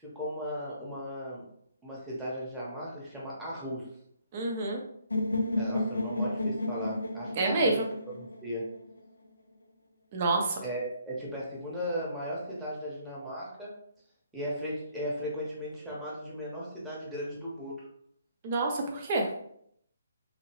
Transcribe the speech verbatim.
ficou uma, uma, uma cidade na Dinamarca que se chama Aarhus. Uhum. É, nossa, não é muito difícil falar. Acho que é mesmo. Pronuncia. Nossa. É, é tipo é a segunda maior cidade da Dinamarca e é, fre é frequentemente chamada de menor cidade grande do mundo. Nossa, por quê?